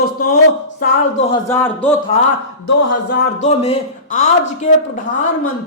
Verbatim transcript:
दोस्तों साल दो हज़ार दो था। दो हज़ार दो में आज के प्रधानमंत्री